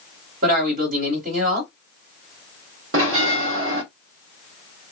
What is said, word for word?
But are we building anything at all?